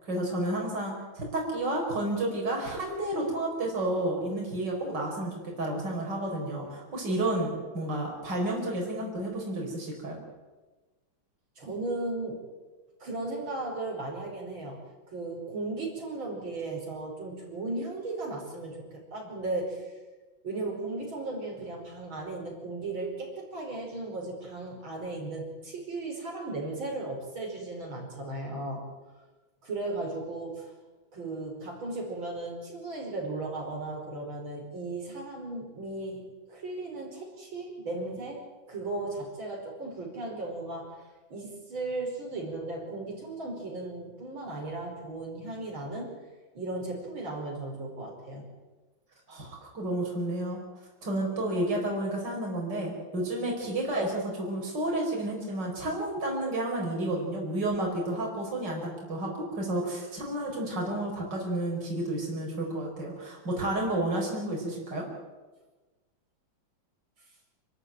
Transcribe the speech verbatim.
그래서 저는 항상 세탁기와 건조기가 한 대로 통합돼서 있는 기계가 꼭 나왔으면 좋겠다라고 생각을 하거든요. 혹시 이런 뭔가 발명적인 생각도 해보신 적 있으실까요? 저는 그런 생각을 많이 하긴 해요. 그 공기청정기에서 좀 좋은 향기가 났으면 좋겠다. 근데 왜냐면 공기청정기는 그냥 방 안에 있는 공기를 깨끗하게 해주는 거지 방 안에 있는 특유의 사람 냄새를 없애주지는 않잖아요. 그래가지고 그 가끔씩 보면은 친구네 집에 놀러 가거나 그러면은 이 사람이 흘리는 채취 냄새 그거 자체가 조금 불쾌한 경우가 있을 수도 있는데 공기청정 기능뿐만 아니라 좋은 향이 나는 이런 제품이 나오면 저는 좋을 것 같아요. 아, 그거 너무 좋네요. 저는 또 얘기하다 보니까 생각난 건데, 요즘에 기계가 있어서 조금 수월해지긴 했지만, 창문 닦는 게 항상 일이거든요. 위험하기도 하고, 손이 안 닿기도 하고. 그래서 창문을 좀 자동으로 닦아주는 기계도 있으면 좋을 것 같아요. 뭐 다른 거 원하시는 거 있으실까요?